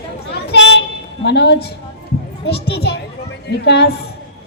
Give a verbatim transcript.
Manoj, Vikas,